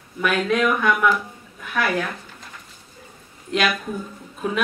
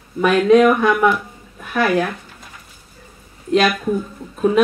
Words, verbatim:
maeneo hama haya ya ku, kuna